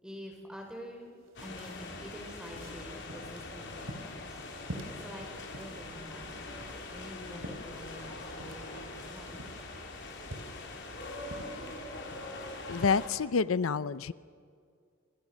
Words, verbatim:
if other, I mean, if either side fails consistently, it's like building a map. You need to build it. That's a good analogy.